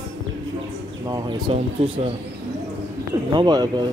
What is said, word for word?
Non, ils sont tous... Euh... Non, bah, bah